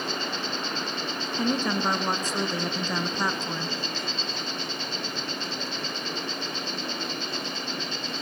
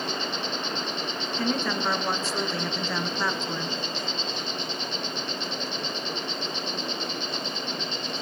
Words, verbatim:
Henry Dunbar walked slowly up and down the platform.